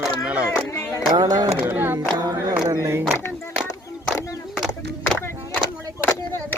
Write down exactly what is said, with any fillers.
மேல